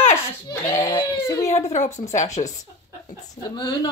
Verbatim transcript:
sash! Yeah. See, we had to throw up some sashes. It's the moon